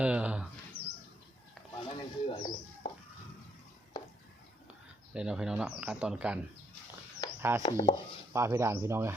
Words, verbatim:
เออปลานั้นยังคืออะไรอยู่เดี๋ยวเราพี่น้องเนาะขั้นตอนการทาสีปลาเพดานพี่น้องไง